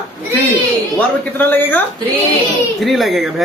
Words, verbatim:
Three. One में कितना लगेगा? थ्री। थ्री लगेगा।